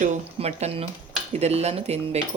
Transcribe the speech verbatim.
Fish mutton ಇದೆಲ್ಲನೂ ತಿನ್ನಬೇಕು.